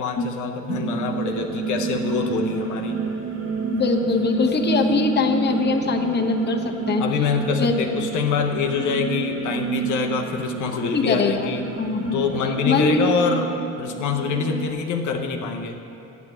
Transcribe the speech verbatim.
पाँच छः साल का प्लान बनाना पड़ेगा कि कैसे ग्रोथ हो रही है हमारी। बिल्कुल बिल्कुल, क्योंकि अभी टाइम में अभी हम सारी मेहनत कर सकते हैं, अभी मेहनत कर सकते हैं, कुछ टाइम बाद एज हो जाएगी, टाइम बीत जाएगा, फिर रिस्पॉन्सिबिलिटी आ जाएगी, तो मन भी नहीं करेगा और रिस्पॉन्सिबिलिटी से इतनी रहेगी कि हम कर भी नहीं पाएंगे।